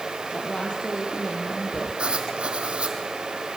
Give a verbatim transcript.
At last, I ate the yum yum goat.